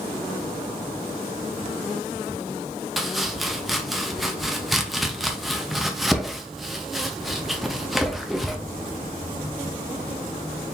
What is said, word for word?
(no speech)